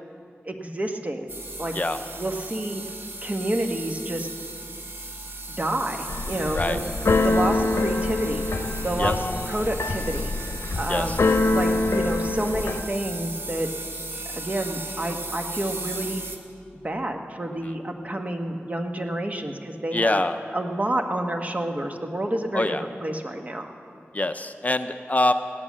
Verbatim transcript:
existing. Like, yeah. we'll see communities just die, you know, right. the, the loss of creativity, the loss yep. of productivity, um, yes. like, you know, so many things that, again, I, I feel really bad for the upcoming young generations because they yeah. have a lot on their shoulders. The world is a very oh, yeah. different place right now. Yes, and uh,